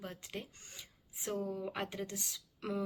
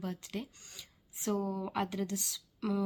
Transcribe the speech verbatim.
Birthday. So ಅದರದ್ದು